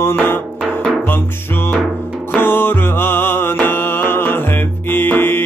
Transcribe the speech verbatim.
Bak şu Kur'an'a hep iyi